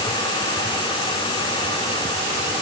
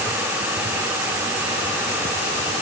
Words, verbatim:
(no speech)